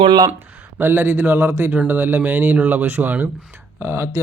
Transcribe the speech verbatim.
കൊള്ളാം, നല്ല രീതിയിൽ വളർത്തിയിട്ടുണ്ട്. നല്ല മേനയിലുള്ള പശുവാണ്. അത്യാവശ്യം